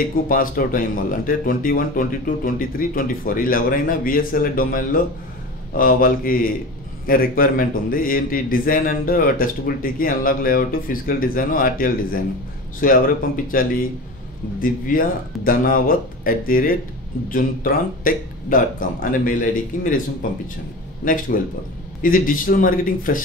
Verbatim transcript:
ఎక్కువ passed out అయిన వాళ్ళు అంటే twenty one twenty two twenty three twenty four వీళ్ళు ఎవరైనా విఎస్ఎల్ఐ డొమైన్లో వాళ్ళకి రిక్వైర్మెంట్ ఉంది. ఏంటి design and టెస్టబిలిటీకి analogue layout, physical design, RTL design. So ఎవరికి పంపించాలి? దివ్య Dhanavath at the rate జుంట్రాన్ tech dot com అనే మెయిల్ ఐడికి మీరు రెస్యూమ్ పంపించండి. నెక్స్ట్కి వెళ్ళిపోదాం. ఇది డిజిటల్ మార్కెటింగ్ ఫ్రెష్